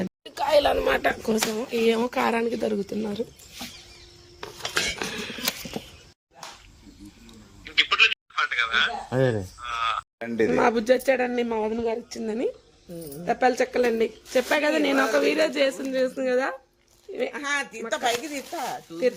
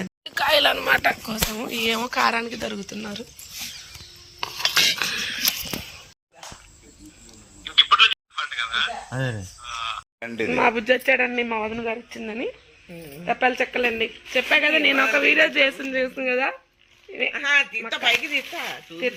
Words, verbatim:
కాయలు అన్నమాట కోసము ఏమో కారానికి దొరుకుతున్నారు. మా బుజ్జి వచ్చాడండి, మా వదిన గారు ఇచ్చిందని తప్పాలి చెక్కలండి. చెప్పా కదా నేను ఒక వీడియో చేసింది చూస్తుంది కదా,